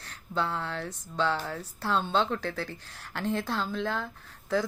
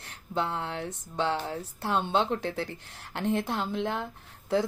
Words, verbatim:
बास बास थांबा कुठेतरी. आणि हे थांबला तर